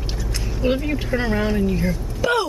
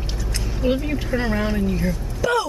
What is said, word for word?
What if you turn around and you hear boom?